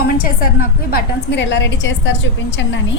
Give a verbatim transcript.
Comment చేశారు నాకు ఈ బటన్స్ మీరు ఎలా రెడీ చేస్తారు చూపించండి అని.